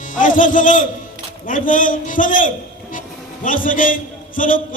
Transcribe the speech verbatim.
Archer salute, rifle salute. Once again, salute.